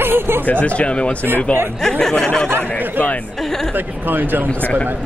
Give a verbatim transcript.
Because this gentleman wants to move on. You guys want to know about Nick? Fine. Thank you for calling, gentlemen, despite my